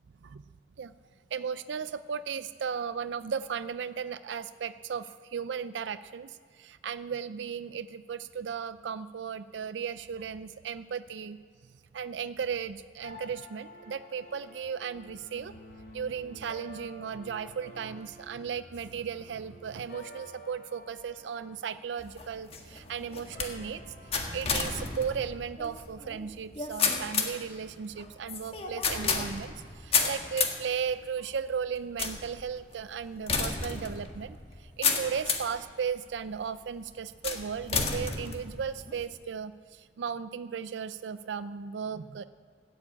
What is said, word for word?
Yeah, emotional support is the one of the fundamental aspects of human interactions and well-being. It refers to the comfort, uh, reassurance, empathy, and encourage encouragement that people give and receive during challenging or joyful times. Unlike material help, uh, emotional support focuses on psychological and emotional needs. It is a core element of friendships or family relationships and workplace environments, like they play a crucial role in mental health and personal development. In today's fast-paced and often stressful world, where individuals face uh, mounting pressures uh, from work,